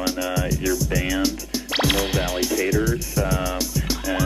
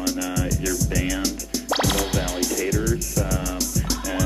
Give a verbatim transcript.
on uh, your band, Mill Valley Taters. Um,